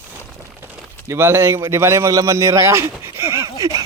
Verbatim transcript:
Di ba di ba maglaman nira ka?